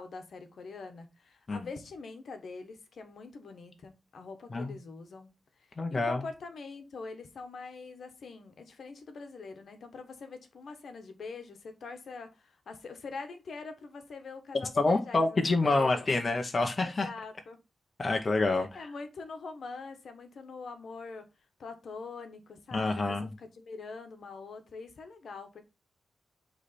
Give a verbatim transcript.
da série coreana, a Hum. vestimenta deles, que é muito bonita, a roupa que Ah, eles usam, que e o legal. comportamento, eles são mais assim, é diferente do brasileiro, né? Então, pra você ver, tipo, uma cena de beijo, você torce a, a se- o seriado inteiro pra você ver o É casal se só um beijar. Eles toque de dão mão, assim, beijos. né? Só... Exato. Ah, que legal. É muito no romance, é muito no amor platônico, sabe? A pessoa Aham. fica admirando uma outra, e isso é legal.